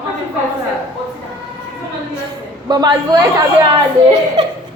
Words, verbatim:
Bon, mal joué, t'as bien allé.